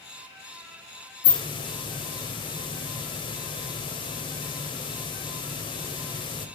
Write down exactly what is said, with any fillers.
(no speech)